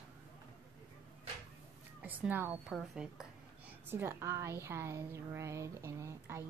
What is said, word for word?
It's now perfect. See, the eye has red in it. I